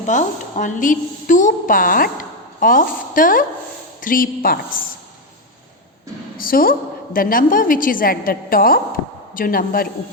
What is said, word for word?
about only two part of the three parts. So the number which is at the top, जो number